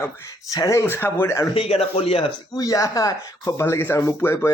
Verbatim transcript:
চেৰেং চাপৰি আৰু সেইকাৰণে কলিয়া ভাবছি উইয়া খুব ভাল লাগিছে আৰু মোক পুৱাই পুৱাই